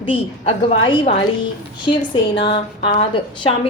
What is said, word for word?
ਦੀ ਅਗਵਾਈ ਵਾਲੀ ਸ਼ਿਵ ਸੈਨਾ ਆਦਿ ਸ਼ਾਮਿਲ